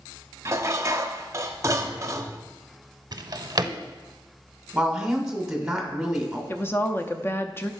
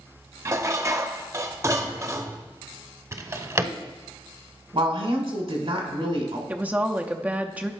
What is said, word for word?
While Hansel did not really... It was all like a bad dream.